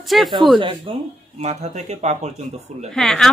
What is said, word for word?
হচ্ছে ফুল একদম মাথা থেকে পা পর্যন্ত ফুল। হ্যাঁ।